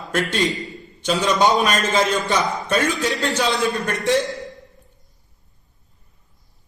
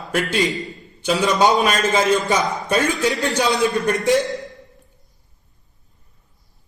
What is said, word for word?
పెట్టి చంద్రబాబు నాయుడు గారి యొక్క కళ్ళు తెరిపించాలని చెప్పి పెడితే